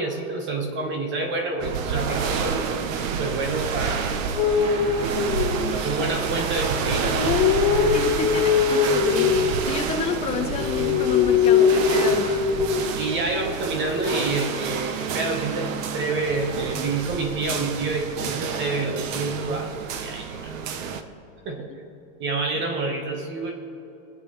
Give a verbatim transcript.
y así se los comen y saben bueno, güey. O sea, súper bueno para una buena fuente de proteína. Sí, yo también los probé en Ciudad de México en un mercado. Y ya íbamos caminando y pero que se atreve, le dijo mi tía o mi tío de que se atreve a los niños va. Y ya valió una monedita así, güey.